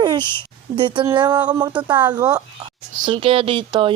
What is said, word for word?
Dito na lang ako magtatago. Saan kaya dito?